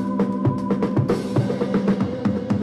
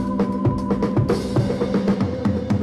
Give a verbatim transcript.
(no speech)